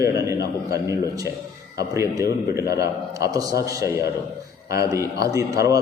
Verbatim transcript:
అని నాకు కన్నీళ్ళు వచ్చాయి. ఆ ప్రియ దేవుని బిడ్డలారా, హతసాక్షి అయ్యాడు. అది అది తర్వాత